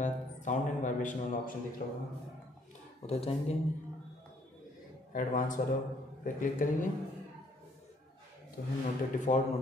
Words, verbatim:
sound and vibration वाला option दिख रहा होगा, उधर जाएंगे, एडवांस वाले पे क्लिक करेंगे तो हम नोट डिफ़ॉल्ट